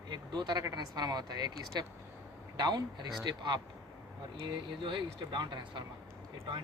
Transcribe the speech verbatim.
एक दो तरह का ट्रांसफार्मर होता है, एक स्टेप डाउन और स्टेप अप, और ये ये जो है स्टेप डाउन ट्रांसफार्मर। ये